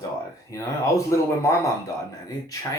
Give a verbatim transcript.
died. You know, I was little when my mum died, man. It changed.